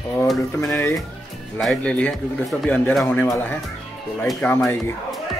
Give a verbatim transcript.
और दोस्तों मैंने ये लाइट ले ली है क्योंकि दोस्तों अभी अंधेरा होने वाला है तो लाइट काम आएगी।